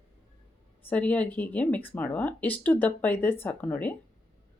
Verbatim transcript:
ಸರಿಯಾಗಿ ಹೀಗೆ ಮಿಕ್ಸ್ ಮಾಡುವ. ಎಷ್ಟು ದಪ್ಪ ಇದೆ ಸಾಕು ನೋಡಿ.